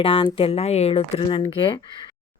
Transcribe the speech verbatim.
ಬೇಡ ಅಂತೆಲ್ಲ ಹೇಳಿದ್ರು ನನಗೆ.